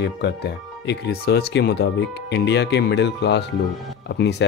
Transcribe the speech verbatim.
करते हैं। एक रिसर्च के मुताबिक इंडिया के मिडिल क्लास लोग अपनी